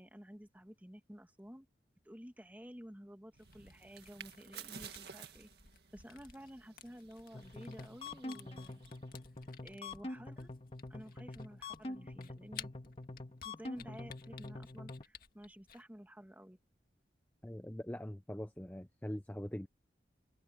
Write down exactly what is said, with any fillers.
انا عندي صاحبتي هناك من اسوان بتقول لي تعالي وانا هظبط لك كل حاجه وما تقلقيش ومش عارفه ايه. بس انا فعلا حاساها اللي هو بعيده قوي و... إيه وحر. انا خايفه من الحر اللي فيها لان زي ما انت عارف ان انا اصلا مش بستحمل الحر قوي. أيوة، لا خلاص، خلي صاحبتك